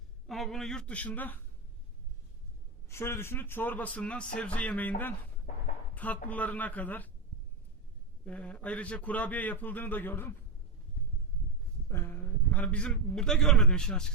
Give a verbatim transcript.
Ama bunu yurt dışında şöyle düşünün, çorbasından sebze yemeğinden tatlılarına kadar, e, ayrıca kurabiye yapıldığını da gördüm. E, hani bizim burada görmedim işin açıkçası.